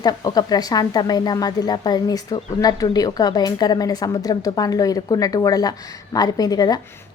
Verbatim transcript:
ఒక ప్రశాంతమైన మదిలా పరిణిస్తూ ఉన్నట్టుండి ఒక భయంకరమైన సముద్రం తుఫాన్లో ఇరుక్కున్నట్టు ఓడలా మారిపోయింది కదా.